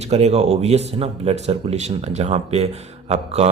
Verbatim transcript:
करेगा, ओबियस है ना, ब्लड सर्कुलेशन जहाँ पे आपका